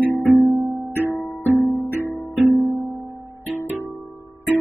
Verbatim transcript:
(no speech)